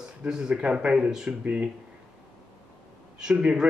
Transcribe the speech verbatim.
this is a campaign that should be should be a great